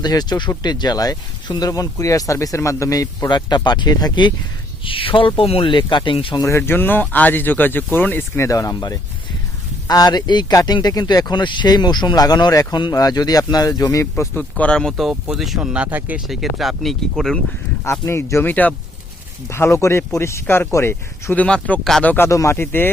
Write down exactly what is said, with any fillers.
দেশের চৌষট্টি জেলায় সুন্দরবন কুরিয়ার সার্ভিসের মাধ্যমে এই প্রোডাক্টটা পাঠিয়ে থাকি স্বল্প মূল্যে কাটিং সংগ্রহের জন্য। আজই যোগাযোগ করুন স্ক্রিনে দেওয়া নাম্বারে। আর এই কাটিংটা কিন্তু এখনও সেই মৌসুম লাগানোর। এখন যদি আপনার জমি প্রস্তুত করার মতো পজিশন না থাকে সেই ক্ষেত্রে আপনি কি করুন, আপনি জমিটা ভালো করে পরিষ্কার করে শুধুমাত্র কাদো কাদো মাটিতে